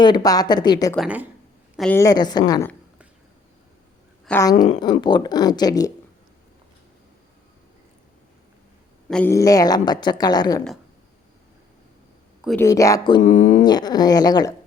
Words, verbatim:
ഒരു പാത്രത്തിൽ ഇട്ടേക്കുവാണ്. നല്ല രസം കാണാൻ ഹാങ് പോട്ട് ചെടി. നല്ല ഇളം പച്ച കളറ് കണ്ടോ, കുരുര കുഞ്ഞ് ഇലകൾ.